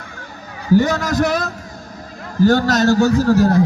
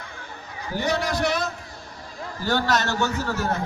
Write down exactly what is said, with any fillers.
Leone আসো, Leone না, এটা বলছি না দিয়ে